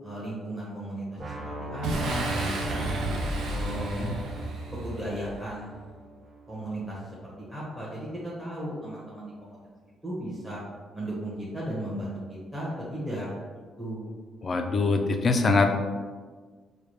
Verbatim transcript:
eee, lingkungan komunitasnya seperti apa, terus kebudayaan komunitas seperti apa. Jadi kita tahu teman-teman di komunitas itu bisa mendukung kita dan membantu kita atau tidak, gitu. Waduh, tipsnya sangat